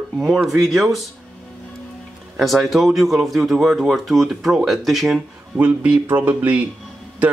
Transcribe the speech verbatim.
more videos. As I told you, Call of Duty World War Two, the Pro Edition, will be probably